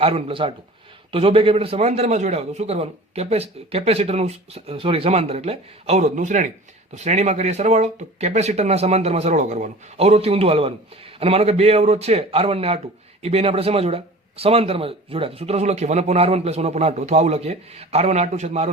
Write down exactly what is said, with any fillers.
R one plus R two. તો જો બે કેપેસિટર સમાંતરમાં જોડ્યા હોય તો શું કરવાનું? કેપેસિટરનું સોરી સમાંતર એટલે અવરોધનું શ્રેણી. તો શ્રેણીમાં કરીએ સરવાળો, તો કેપેસિટરના સમાંતરમાં સરવાળો કરવાનો, અવરોધથી ઊંધું હાલવાનું. અને માનો કે બે અવરોધ છે આર વન ને આર ટુ, એ બેને આપણે શેમાં જોડા? સમાંતરમાં જોડ્યા. તો સૂત્ર શું લખીએ? One upon R one plus one upon R two, અથવા આવું લખીએ આર વન આર ટુ છે આર